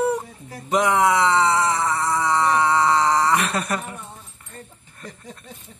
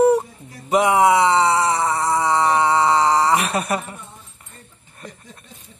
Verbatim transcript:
Bah.